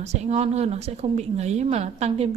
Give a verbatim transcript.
Nó sẽ ngon hơn, nó sẽ không bị ngấy mà tăng thêm